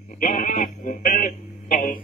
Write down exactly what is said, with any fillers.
God